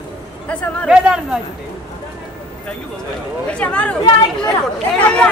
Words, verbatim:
ऐसा मारो मैदान में थैंक यू